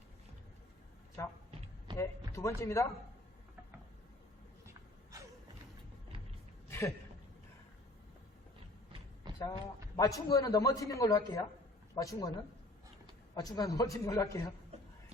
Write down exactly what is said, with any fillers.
자, 네, 두 번째입니다. 자, 맞춘 거는 넘어뜨리는 걸로 할게요. 맞춘 거는 맞춘 거는 넘어뜨리는 걸로 할게요.